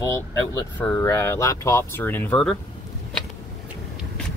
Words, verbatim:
Volt outlet for uh, laptops or an inverter.